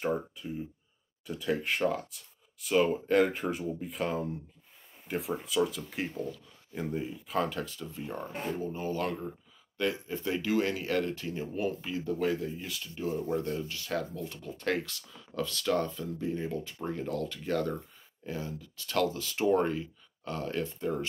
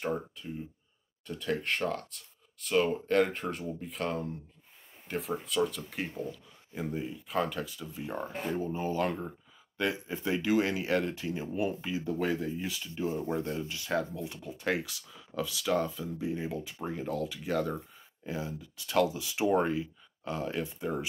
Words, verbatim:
start to to take shots. So editors will become different sorts of people in the context of V R. They will no longer, they, if they do any editing, it won't be the way they used to do it, where they just had multiple takes of stuff and being able to bring it all together and tell the story. Uh, if there's